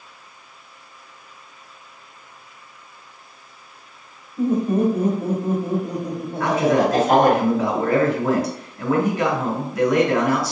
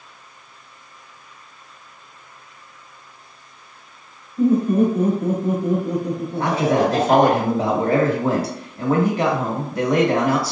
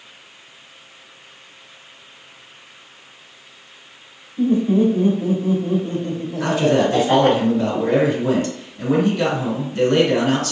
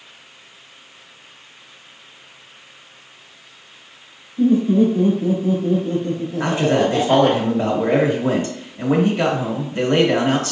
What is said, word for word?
After that, they followed him about wherever he went, and when he got home, they lay down outside.